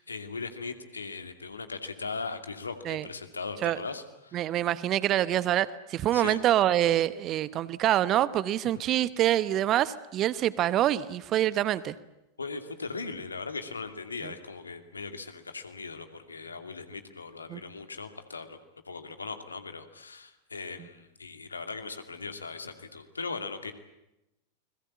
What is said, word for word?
eh, Will Smith eh, le pegó una cachetada a Chris Rock, el Sí. presentador, ¿te Yo acordás? me, me imaginé que era lo que ibas a hablar. Sí, fue un momento eh, eh, complicado, ¿no? Porque hizo un chiste y demás, y él se paró y, y fue directamente. Fue, fue terrible, la verdad que yo no lo entendía, es como que medio que se me cayó un ídolo, porque a Will Smith lo, lo admiro mucho, hasta lo, lo poco que lo conozco, ¿no? Pero, eh, y, y la verdad que me sorprendió esa, esa actitud. Pero bueno, lo que